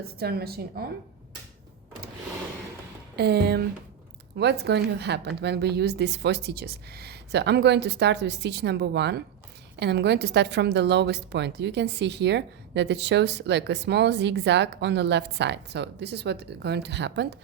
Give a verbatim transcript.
Let's turn machine on. Um, what's going to happen when we use these four stitches? So I'm going to start with stitch number one, and I'm going to start from the lowest point. You can see here that it shows like a small zigzag on the left side. So this is what's going to happen.